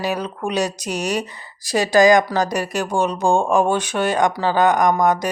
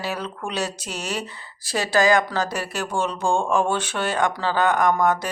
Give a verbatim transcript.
Channel খুলেছি সেটাই আপনাদেরকে বলবো। অবশ্যই আপনারা আমাদের